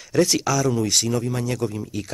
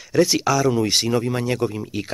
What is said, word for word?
Reci Áronui synovi Maniegovým i